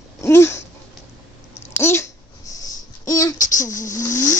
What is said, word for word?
Yeah. Yeah. Yeah.